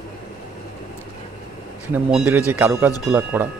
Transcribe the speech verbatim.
এখানে মন্দিরে যে কারুকাজগুলো করা